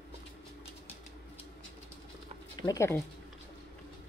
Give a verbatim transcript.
Lekker.